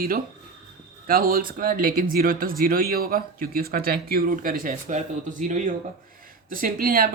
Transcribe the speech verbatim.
Zero का whole square, लेकिन zero तो जीरो ही होगा क्योंकि उसका चाहे क्यूब रूट करे चाहे स्क्वायर तो वो तो जीरो ही होगा। तो सिंपली यहाँ